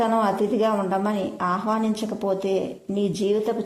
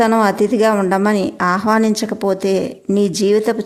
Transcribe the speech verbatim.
తను అతిథిగా ఉండమని ఆహ్వానించకపోతే నీ జీవితపు